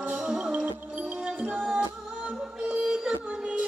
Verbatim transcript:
(no speech)